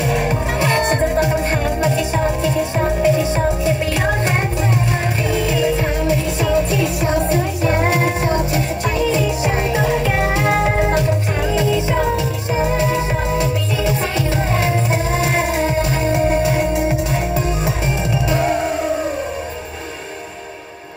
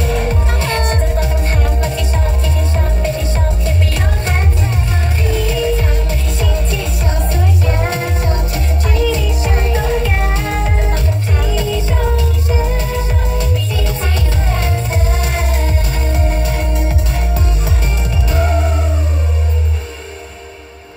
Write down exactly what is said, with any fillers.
(no speech)